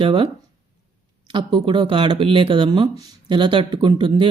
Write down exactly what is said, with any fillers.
చెప్తావా? అప్పు కూడా ఒక ఆడపిల్లే కదమ్మా, ఎలా తట్టుకుంటుంది